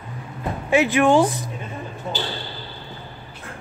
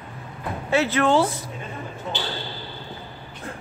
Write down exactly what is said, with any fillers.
Hey, Jules.